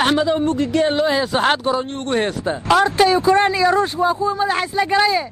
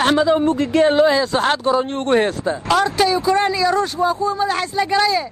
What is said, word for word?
axmedow mugi geel loo heeso xaad goronyo ugu heesta ortay Ukraine iyo Ruushka waa kuwa madaxa isla galay